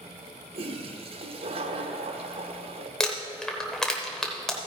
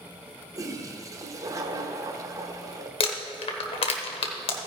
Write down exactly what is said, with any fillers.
(no speech)